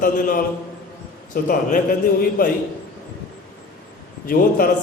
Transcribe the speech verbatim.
ਦੇ ਨਾਲ। ਸੋ ਧੰਨ ਹੈ ਕਹਿੰਦੇ ਉਹ ਵੀ ਭਾਈ ਜੋ ਤਰਸ